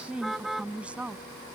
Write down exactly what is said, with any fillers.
shame upon yourself.